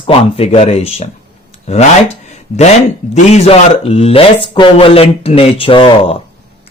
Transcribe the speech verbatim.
configuration, right? Then these are less covalent nature.